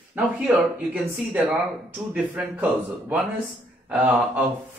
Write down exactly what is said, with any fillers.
Now here you can see there are two different curves. One is uh, a